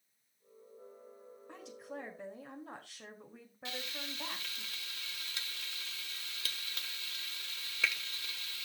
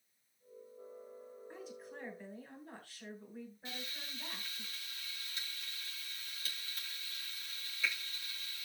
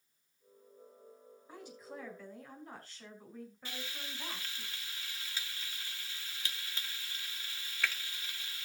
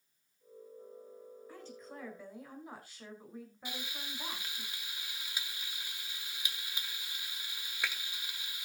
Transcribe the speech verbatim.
I declare, Billy, I'm not sure, but we'd better turn back.